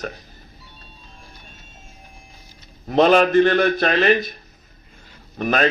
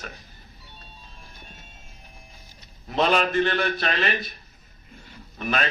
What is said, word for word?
मला दिलेलं चॅलेंज नाही